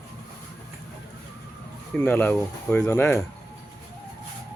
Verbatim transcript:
কি নালাগো প্রয়োজন, হ্যাঁ